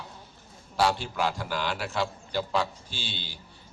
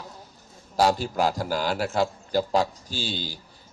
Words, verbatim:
ตามที่ปรารถนานะครับจะปักที่